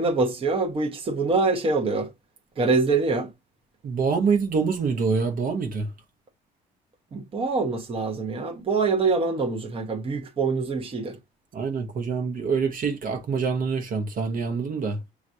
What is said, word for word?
basıyor. Bu ikisi buna şey oluyor. Garezleniyor. Boğa mıydı, domuz muydu o ya? Boğa mıydı? Boğa olması lazım ya. Boğa ya da yaban domuzu kanka. Büyük boynuzlu bir şeydi. Aynen, kocaman bir öyle bir şey aklıma canlanıyor şu an. Sahneyi anladım da.